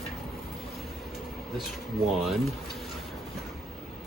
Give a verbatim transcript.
This one